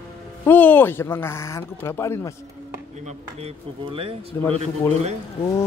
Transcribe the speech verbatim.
Wuh, jenengan ku berapa ini Mas? lima ribu boleh, sepuluh ribu boleh. Oh.